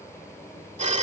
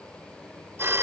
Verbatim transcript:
(no speech)